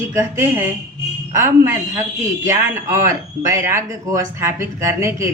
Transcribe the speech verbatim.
कहते हैं, अब मैं भक्ति, ज्ञान और वैराग्य को स्थापित करने के